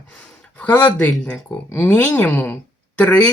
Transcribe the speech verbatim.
В холодильнику мінімум три